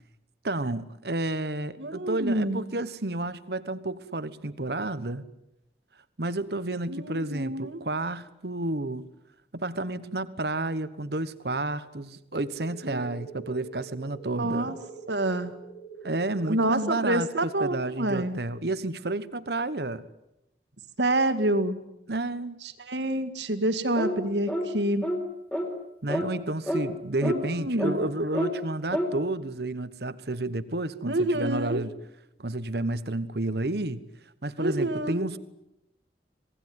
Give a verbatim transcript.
Então, é, eu tô olhando, é porque Hum, assim, eu acho que vai estar um pouco fora de temporada, mas eu tô vendo aqui, por exemplo, uhum. quarto, apartamento na praia com dois quartos, oitocentos reais para poder ficar a semana toda. Nossa, É muito mais nossa, o preço barato que tá bom, hospedagem de ué. hotel. E assim, de frente pra praia, Sério? né? Gente, deixa eu abrir aqui. Né? Ou então, se de repente, eu, eu vou eu vou te mandar todos aí no WhatsApp pra você ver depois, quando você tiver no horário, Uhum, quando você estiver mais tranquilo aí. Mas, por exemplo, tem uns, uhum.